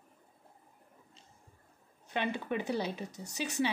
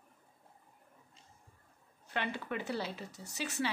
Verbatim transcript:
ఫ్రంట్కి పెడితే లైట్ వచ్చేసి సిక్స్ నైన్